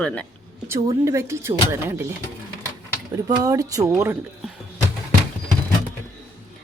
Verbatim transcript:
തന്നെ ചോറിൻ്റെ ബാക്കിൽ ചോറ് തന്നെ കണ്ടില്ലേ, ഒരുപാട് ചോറുണ്ട്.